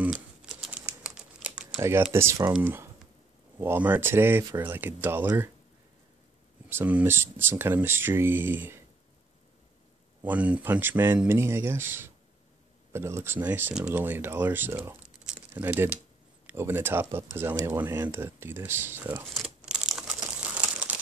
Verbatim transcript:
I got this from Walmart today for like a dollar. Some mis some kind of mystery One Punch Man mini, I guess. But it looks nice, and it was only a dollar. So, and I did open the top up because I only have one hand to do this. So.